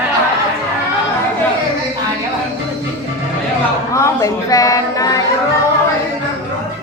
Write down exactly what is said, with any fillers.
อ๋อเป็นแฟนนาย